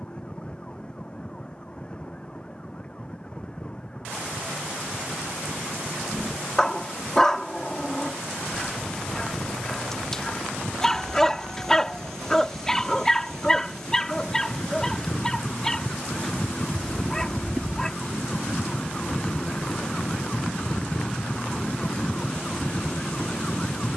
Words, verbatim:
(no speech)